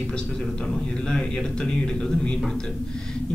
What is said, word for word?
C plus plus எடுத்தாலும் எல்லா இடத்துலையும் எடுக்கிறது மீன் மெத்தட்.